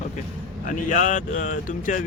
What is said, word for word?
Okay. आणि या तुमच्या